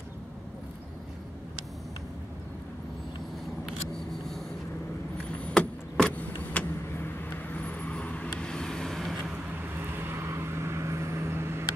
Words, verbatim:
(no speech)